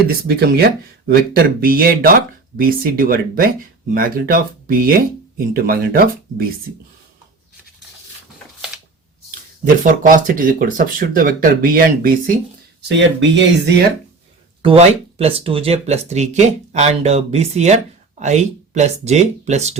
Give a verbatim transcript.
this become here vector B A dot B C divided by magnitude of B A into magnitude of B C. Therefore cos theta is equal to, substitute the vector B A and B C. So here B A is here two i plus two j plus three k and uh, B C here I plus j plus two.